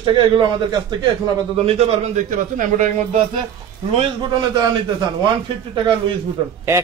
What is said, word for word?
টাকা এগুলো আমাদের কাছ থেকে এখন আপাতত নিতে পারবেন। দেখতে পাচ্ছেন এমব্রয়ডারির মধ্যে আছে। লুইস বুটনে যারা নিতে চান ওয়ান ফিফটি টাকা লুইস বুটন।